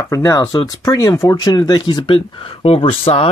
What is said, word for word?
for now. So it's pretty unfortunate that he's a bit oversized.